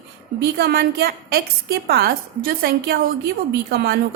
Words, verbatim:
b का मान क्या, x के पास जो संख्या होगी वो b का मान होगा।